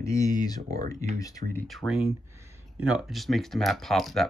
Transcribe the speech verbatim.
these or use three D terrain. You know, it just makes the map pop that